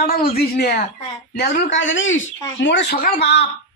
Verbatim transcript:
বুঝিস না নেলগুলো কাজ জানিস মোড়ে সকাল বাপ